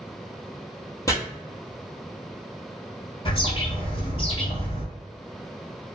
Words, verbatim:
(no speech)